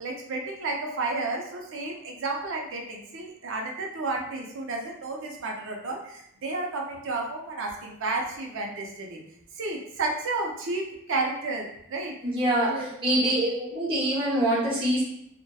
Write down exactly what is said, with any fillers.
like spreading like a fire. So same example I'm getting. See, another two aunties who doesn't know this matter at all, they are coming to our home and asking where she went yesterday. See, such a cheap character, right? Yeah, we, they don't even want to see.